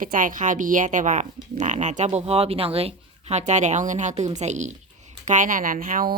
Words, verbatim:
ไปจ่ายค่าเบียร์แต่ว่าน่าน่าจะบ่พอพี่น้องเอ้ยเฮาจะได้เอาเงินเฮาตื่มใส่อีกกายหน้านั้นเฮา